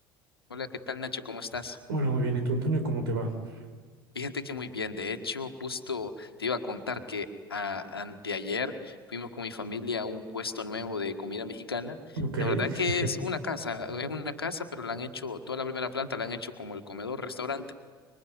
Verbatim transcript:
Hola, ¿qué tal Nacho? ¿Cómo estás? Hola, muy bien. ¿Y tú, Antonio, cómo te va? Fíjate que muy bien. De hecho, justo te iba a contar que a- anteayer fuimos con mi familia a un puesto nuevo de comida mexicana. Ok, La verdad que es una casa, es una casa, pero la han hecho, toda la primera planta la han hecho como el comedor, restaurante.